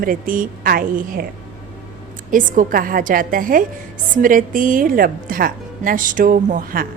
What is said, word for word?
स्मृति आई है। इसको कहा जाता है स्मृति लब्धा नष्टो मोहा।